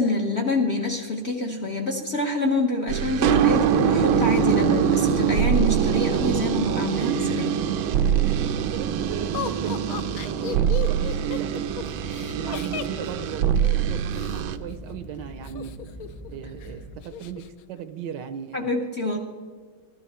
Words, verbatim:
إن اللبن بينشف الكيكة شوية، بس بصراحة لما ما بيبقاش عندي لبن بحط عادي لبن، بس بتبقى يعني مش طرية قوي زي ما ببقى عاملاها بالزبادي. كويس قوي ده، انا يعني استفدت منك استفاده كبيره يعني. حبيبتي والله.